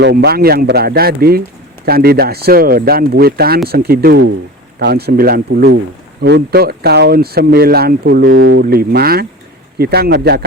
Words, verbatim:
Lombang yang berada di Candi Dase dan Buitan Sengkidu tahun sembilan puluh. Untuk tahun sembilan puluh lima kita ngerjakan